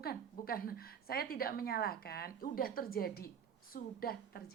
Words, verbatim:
bukan, bukan. Saya tidak menyalahkan, udah terjadi, sudah terjadi.